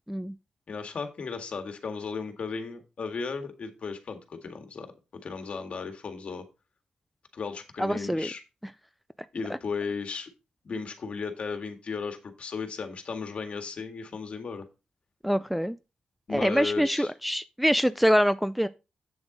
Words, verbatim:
Hum. E nós, ah, que engraçado, e ficámos ali um bocadinho a ver e depois, pronto, continuamos a, continuamos a andar e fomos ao Portugal dos À vossa vida. Pequeninos e depois vimos que o bilhete era vinte euros por pessoa e dissemos, estamos bem assim e fomos embora. Ok. É, mas ver Mas, chu- ver chutes agora não compete.